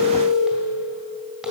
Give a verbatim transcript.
(no speech)